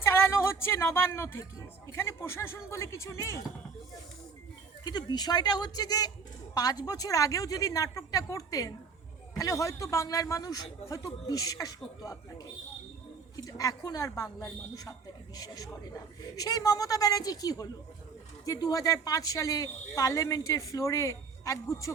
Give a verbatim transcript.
চালানো হচ্ছে নবান্ন থেকে, এখানে প্রশাসন বলে কিছু নেই। কিন্তু বিষয়টা হচ্ছে যে পাঁচ বছর আগেও যদি নাটকটা করতেন তাহলে হয়তো বাংলার মানুষ হয়তো বিশ্বাস করতো আপনাকে, কিন্তু এখন আর বাংলার মানুষ আপনাকে বিশ্বাস করে না। সেই মমতা ব্যানার্জি কি হলো যে দু হাজার পাঁচ সালে পার্লামেন্টের ফ্লোরে একগুচ্ছ